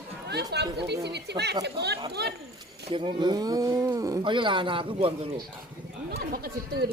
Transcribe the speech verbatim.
ความคือมีชีวิตที่บ้านจะมดมดเกี่ยวกับเอาเวลานาคือบวมจะลูกมันก็สิตื่น